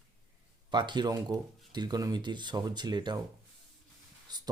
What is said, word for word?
পাখির অঙ্ক ত্রিকোণমিতির সহজ ছিল এটাও।